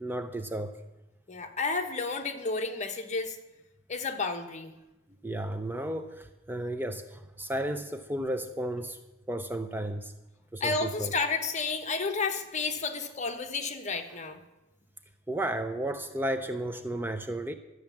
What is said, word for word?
not deserve. Yeah, I have learned ignoring messages is a boundary. Yeah, now, uh, yes, silence is a full response for sometimes to I some also people. started saying, I don't have space for this conversation right now. Why? What's like emotional maturity?